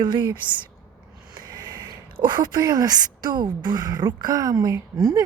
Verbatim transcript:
Охопила стовбур руками, не